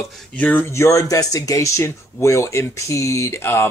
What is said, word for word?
your your investigation will impede um,